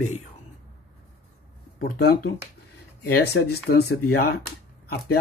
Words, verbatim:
meio. Portanto, essa é a distância de A até